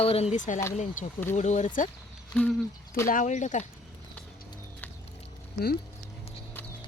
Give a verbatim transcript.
वातावरण दिसायला लागले छोकू रोडवरचं. तुला आवडलं का?